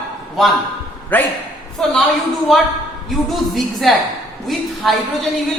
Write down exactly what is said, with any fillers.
one, right? So now you do what? You do zigzag. With hydrogen you will